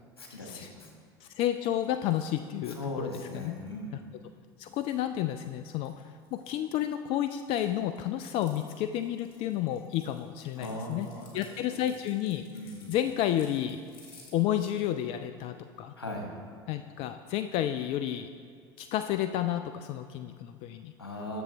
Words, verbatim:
きだったりします。成長が楽しいっていうところですかね。そうですね。うなるほん。ど。そこで何て言うんですね、その、もう筋トレの行為自体の楽しさを見つけてみるっていうのもいいかもしれないですね。ああ、なるほど。やってる最中に、うん。前回より重い重量でやれたとか、はい。なんか前回より効かせれたなとか、その筋肉の部位に。ああ。